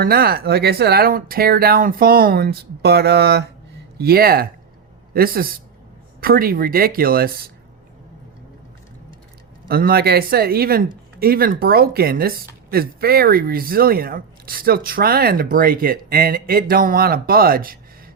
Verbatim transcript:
or not. Like I said, I don't tear down phones, but uh, yeah, this is pretty ridiculous. And like I said, even even broken, this is very resilient. I'm still trying to break it, and it don't want to budge.